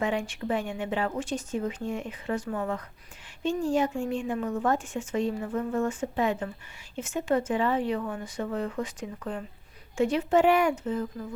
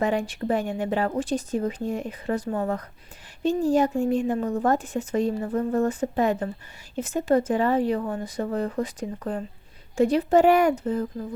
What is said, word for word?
баранчик Беня не брав участі в їхніх розмовах. Він ніяк не міг намилуватися своїм новим велосипедом і все протирав його носовою хустинкою. «Тоді вперед!» – вигукнув